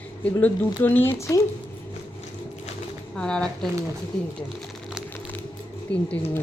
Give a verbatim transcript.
এগুলো দুটো নিয়েছি আর আর একটা নিয়েছি, তিনটে তিনটে নিয়েছি।